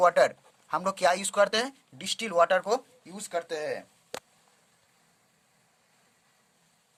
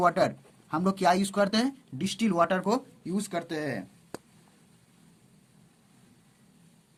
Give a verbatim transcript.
Water, हम लोग क्या यूज करते हैं, डिस्टिल वाटर को यूज करते हैं।